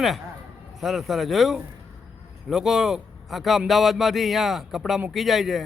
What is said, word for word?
ને સરસ સરસ જોયું લોકો આખા અમદાવાદમાંથી અહીંયા કપડાં મૂકી જાય છે.